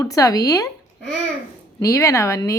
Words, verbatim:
Fruits అవి నీవేనా అవన్నీ?